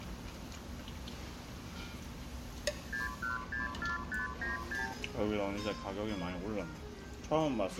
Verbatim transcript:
여기 나오니까 가격이 많이 올랐네. 처음 봤을